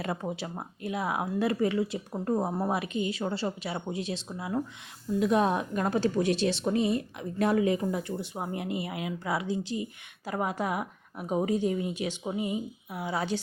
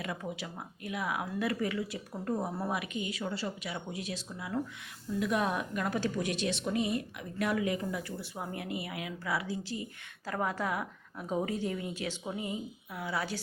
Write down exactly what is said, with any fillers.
ఎర్రపోచమ్మ, ఇలా అందరి పేర్లు చెప్పుకుంటూ అమ్మవారికి షోడశోపచార పూజ చేసుకున్నాను. ముందుగా గణపతి పూజ చేసుకొని విఘ్నాలు లేకుండా చూడు స్వామి అని ఆయనను ప్రార్థించి తర్వాత గౌరీదేవిని చేసుకొని రాజేశ్వరి